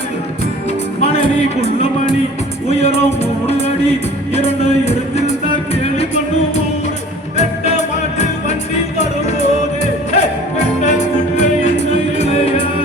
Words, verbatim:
மணலி புள்ளமணி உயரம் மூணு அடி இரண்டு இருந்திருந்தா கேள்வி பண்ணுவோம் வெட்ட மாட்டு வண்டி வரும்போது வெட்ட முட்டை இன்னும் இல்லையா